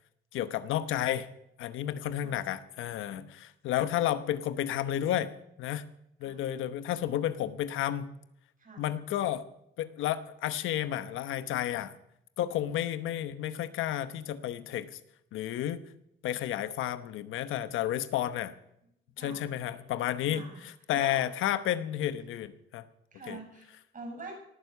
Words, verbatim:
เกี่ยวกับนอกใจอันนี้มันค่อนข้างหนักอ่ะอ่าแล้วถ้าเราเป็นคนไปทำเลยด้วยนะโดยโดยโดยถ้าสมมติเป็นผมไปทำมันค่ะก็เป็นละอาเชมอ่ะละอายใจอ่ะก็คงไม่ไม่ไม่ค่อยกล้าที่จะไป text หรือไปขยายความหรือแม้แต่จะ respond น่ะใช่ค่ะใช่ไหมฮะประมาณนี้ค่ะแต่ถ้าเป็นเหตุอื่นๆนะโอเค ค่ะเอ่อไม่